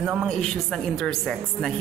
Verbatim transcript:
Ano ang mga issues ng intersex na